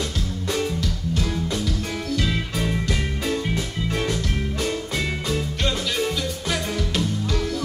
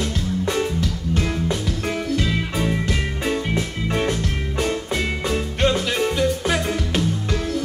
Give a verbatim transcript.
(no speech)